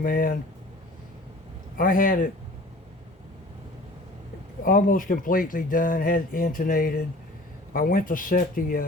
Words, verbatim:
Man, I had it almost completely done, had it intonated. I went to set the uh,